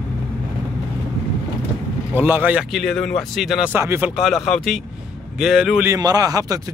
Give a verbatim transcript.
والله غا يحكي لي هذا وين واحد السيد انا صاحبي في القاله خاوتي، قالوا لي مراه هبطت